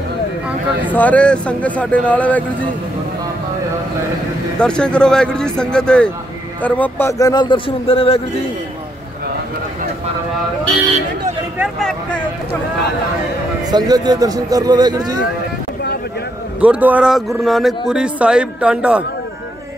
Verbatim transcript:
सारे संगत साडे नाल है वाहिगुरू जी। दर्शन करो वाहिगुरू जी, संगत दे कर्मा भागा नाल दर्शन हुंदे ने वाहिगुरू जी। संगत दे दर्शन कर लो वाहिगुरू जी। गुरुद्वारा गुरु नानकपुरी साहिब टांडा